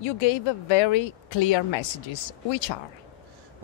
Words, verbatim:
You gave very clear messages. Which are?